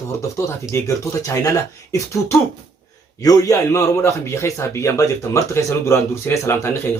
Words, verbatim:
hordoftoota fi deeggartoota chaayinala iftuutu yoo yaa ilmaan Oromoo dhaaqan biyya keessaa biyyaan baa jirtan marti keessanuu duraan dursinee salaamtaan keenya